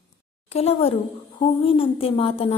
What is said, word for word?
ಕೆಲವರು ಹೂವಿನಂತೆ ಮಾತನಾಡಿ